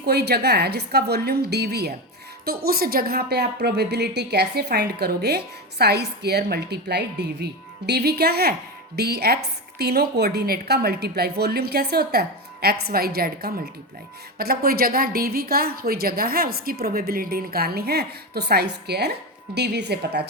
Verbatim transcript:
कोई जगह है जिसका वॉल्यूम डी वी है, तो उस जगह पे आप प्रोबेबिलिटी कैसे फाइंड करोगे? Sai square multiply D we. D we क्या है? डी एक्स तीनों कोऑर्डिनेट का मल्टीप्लाई। वॉल्यूम कैसे होता है? एक्स वाई जेड का मल्टीप्लाई। मतलब कोई जगह डी वी का कोई जगह है, उसकी प्रोबेबिलिटी निकालनी है तो साई स्क्वायर डी वी से पता